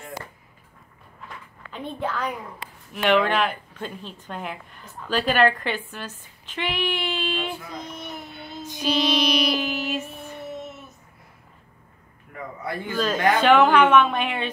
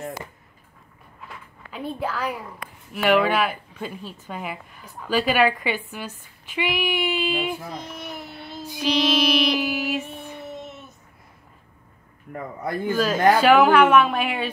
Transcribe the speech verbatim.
I need the iron. No, we're not putting heat to my hair. Look at our Christmas tree. Cheese. No, I use Look, show them how long my hair is.